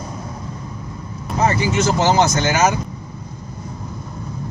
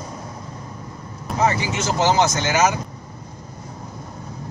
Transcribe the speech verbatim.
para que incluso podamos acelerar.